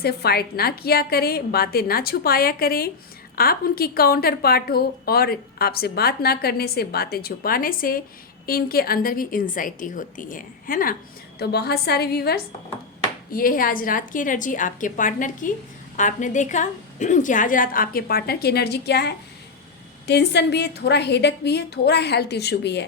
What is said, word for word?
से फाइट ना किया करें, बातें ना छुपाया करें। आप उनकी काउंटर पार्ट हो और आपसे बात ना करने से, बातें छुपाने से इनके अंदर भी एंजाइटी होती है, है ना। तो बहुत सारे व्यूवर्स, ये है आज रात की एनर्जी आपके पार्टनर की। आपने देखा कि आज रात आपके पार्टनर की एनर्जी क्या है। टेंशन भी है, थोड़ा हेडेक भी है, थोड़ा हेल्थ इशू भी है।